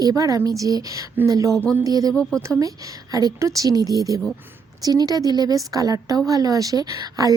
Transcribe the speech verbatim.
এবার আমি যে লবণ দিয়ে দেব প্রথমে, আর একটু চিনি দিয়ে দেব। চিনিটা দিলে বেশ কালারটাও ভালো আসে আর